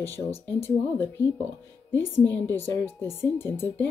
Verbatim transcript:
officials and to all the people, "This man deserves the sentence of death."